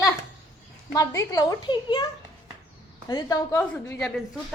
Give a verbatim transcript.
મારા દીકલો ઉઠી ગયા હજી તો હું કહું છું બીજા બેન શું